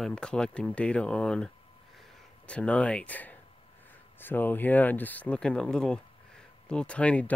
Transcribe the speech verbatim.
I'm collecting data on tonight. So yeah, I'm just looking at little, little tiny